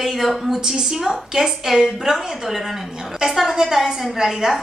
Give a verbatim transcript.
pedido muchísimo, que es el brownie de Toblerone negro. Esta receta es en realidad